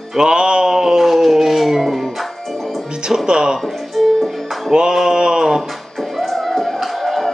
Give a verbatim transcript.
와우 미쳤다. 와